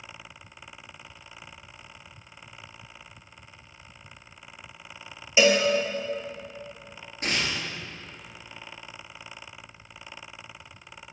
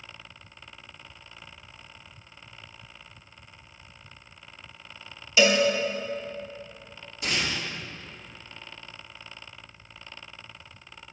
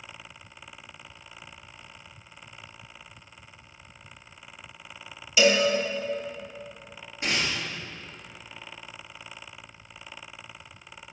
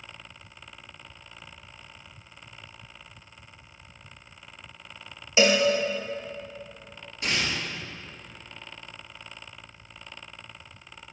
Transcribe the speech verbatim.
(no speech)